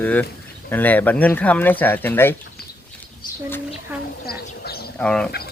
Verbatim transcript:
เออนั่นแหละบัดเงินคำได้สะจังได้เงินคำจะเอา